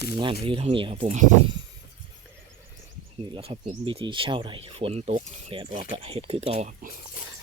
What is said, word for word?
ทีมงานอยู่ทางนี้ครับผมนี่แหละครับผมวิธีเช่าไรฝนตกแดดออกก็เห็ดคือเก่า